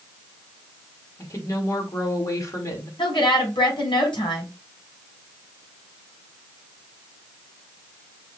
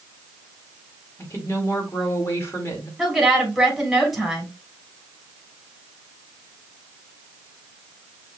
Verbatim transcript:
I could no more grow away from it. He'll get out of breath in no time.